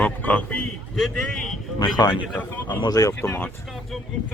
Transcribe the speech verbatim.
Коробка механіка, а може й автомат.